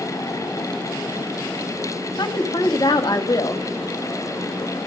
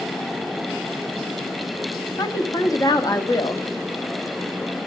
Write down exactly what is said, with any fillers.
If I can find it out, I will.